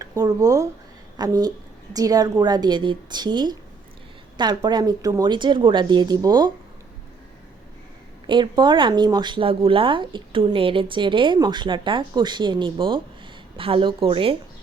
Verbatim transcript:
করব। আমি জিরার গুঁড়া দিয়ে দিচ্ছি, তারপরে আমি একটু মরিচের গুঁড়া দিয়ে দিব। এরপর আমি মশলাগুলা একটু নেড়ে চেড়ে মশলাটা কষিয়ে নিব ভালো করে।